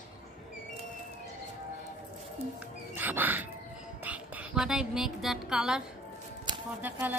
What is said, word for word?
What I make that color for the color